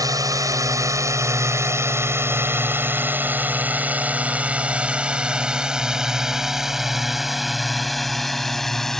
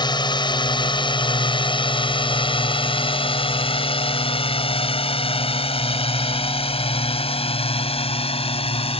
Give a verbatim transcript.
(no speech)